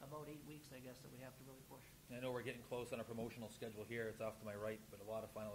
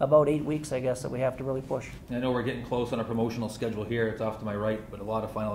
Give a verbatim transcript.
about eight weeks, I guess, that we have to really push. I know we're getting close on our promotional schedule here. It's off to my right, but a lot of final